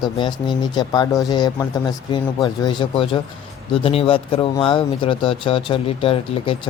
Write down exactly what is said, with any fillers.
તો ભેંસની નીચે પાડો છે એ પણ તમે સ્ક્રીન ઉપર જોઈ શકો છો. દૂધની વાત કરવામાં આવે મિત્રો તો છ છ લીટર એટલે કે છ